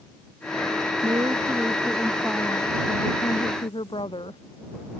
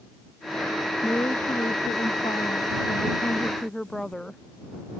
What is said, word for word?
Mary Teresa in silence had descended to her brother.